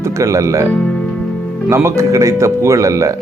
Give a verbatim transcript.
சொத்துக்கள் அல்ல, நமக்கு கிடைத்த புகழ் அல்ல,